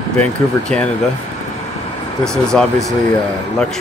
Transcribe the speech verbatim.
Vancouver, Canada. This is obviously a luxury